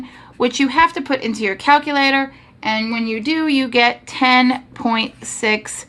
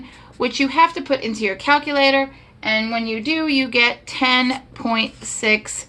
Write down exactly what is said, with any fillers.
which you have to put into your calculator, and when you do, you get ten point six